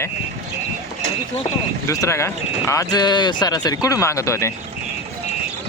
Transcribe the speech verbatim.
दुसरा का? आज सरासरी कुठून मागत होते?